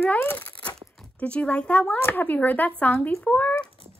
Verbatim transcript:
right? Did you like that one? Have you heard that song before?